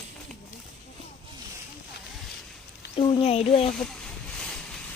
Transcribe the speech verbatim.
ดูใหญ่ด้วยครับ